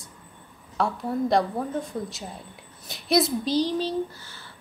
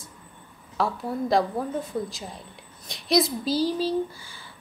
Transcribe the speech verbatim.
upon the wonderful child. His beaming